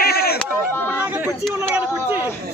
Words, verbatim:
కుర్చీ ఉన్నది కదా కుర్చీ